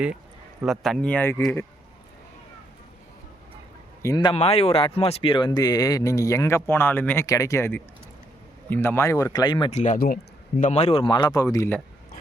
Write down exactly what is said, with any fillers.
ஃபுல்லாக தண்ணியாக இருக்குது. இந்த மாதிரி ஒரு அட்மாஸ்பியர் வந்து நீங்கள் எங்கே போனாலுமே கிடைக்காது. இந்த மாதிரி ஒரு கிளைமேட்டில், அதுவும் இந்த மாதிரி ஒரு மலை பகுதியில்